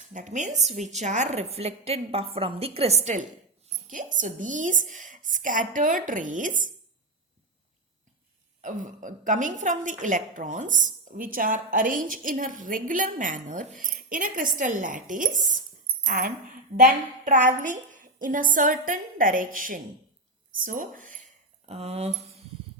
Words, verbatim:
That means which are reflected from the crystal. Okay, so these scattered rays uh, coming from the electrons, which are arranged in a regular manner in a crystal lattice and then traveling in a certain direction. So, uh,